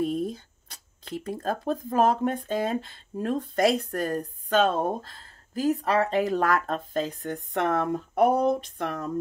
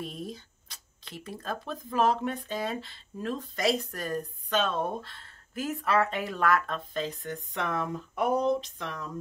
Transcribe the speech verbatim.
be keeping up with Vlogmas and new faces. So these are a lot of faces, some old, some